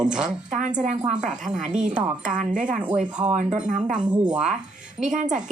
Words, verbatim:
รวมทั้งการแสดงความปรารถนาดีต่อกันด้วยการอวยพรรดน้ำดำหัวมีการจัด